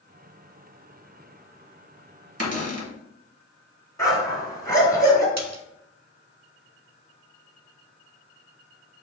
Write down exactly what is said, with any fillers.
(no speech)